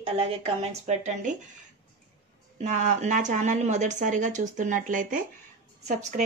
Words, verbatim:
అలాగే కమెంట్స్ పెట్టండి. నా నా ఛానల్ని మొదటిసారిగా చూస్తున్నట్లయితే సబ్స్క్రైబ్